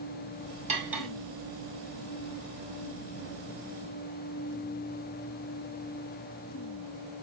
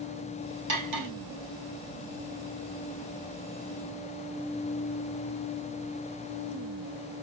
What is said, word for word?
(no speech)